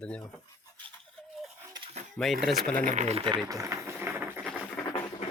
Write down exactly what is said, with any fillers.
May entrance pala na benter ito.